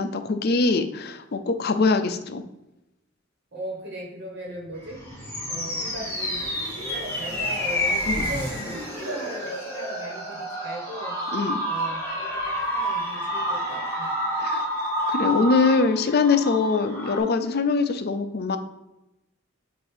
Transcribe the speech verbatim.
나 거기 어, 꼭 가봐야겠어. 어, 그래. 그러면은 뭐지? 어, 우리가 그 일정을 잘 짜서 응, 그 피로하는데 시간을 많이 들이지 말고 응. 어, 그럴 때 딱 하면 되게 좋을 것 같아. 그래, 오늘 시간 내서 여러 가지 설명해줘서 너무 고맙다.